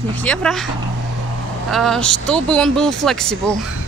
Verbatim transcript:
евро, чтобы он был flexible.